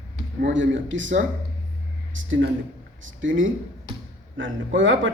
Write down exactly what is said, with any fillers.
moja mia tisa sitini na nne sitini na nne. Kwa hiyo hapa